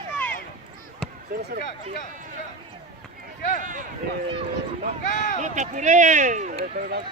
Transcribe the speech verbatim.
cero cero. Eh, no. ¡No te apures!